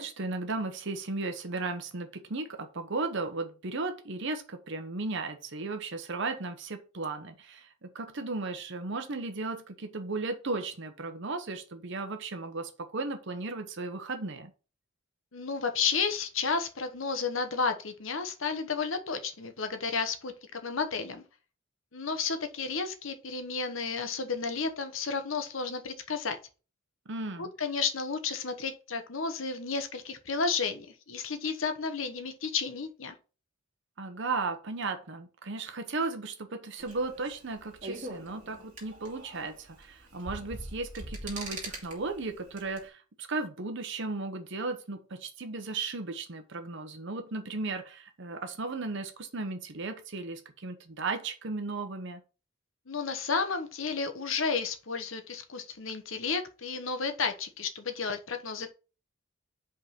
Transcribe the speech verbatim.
что иногда мы всей семьей собираемся на пикник, а погода вот берет и резко прям меняется, и вообще срывает нам все планы. Э, Как ты думаешь, э, можно ли делать какие-то более точные прогнозы, чтобы я вообще могла спокойно планировать свои выходные? Ну, вообще, сейчас прогнозы на два-три дня стали довольно точными благодаря спутникам и моделям. Но все-таки резкие перемены, особенно летом, все равно сложно предсказать. М, Тут, конечно, лучше смотреть прогнозы в нескольких приложениях и следить за обновлениями в течение дня. Ага, понятно. Конечно, хотелось бы, чтобы это все было точное, как часы, но так вот не получается. А может быть, есть какие-то новые технологии, которые, пускай в будущем могут делать, ну, почти безошибочные прогнозы. Ну, вот, например, э, основанные на искусственном интеллекте или с какими-то датчиками новыми. Но на самом деле уже используют искусственный интеллект и новые датчики, чтобы делать прогнозы